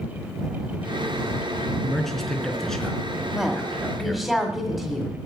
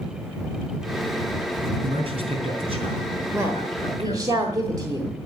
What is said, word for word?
The merchant's picked up the shop. Well, he shall give it to you.